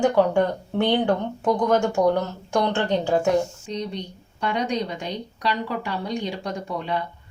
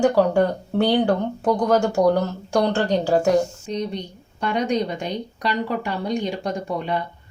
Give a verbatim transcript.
கொண்டு மீண்டும் புகுவது போலும் தோன்றுகின்றது. தேவி பரதேவதை கண் கொட்டாமல் இருப்பது போல